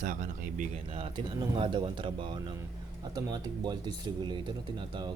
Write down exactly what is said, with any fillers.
Sa akin na kaibigan natin, ano nga daw ang trabaho ng automatic voltage regulator na tinatawag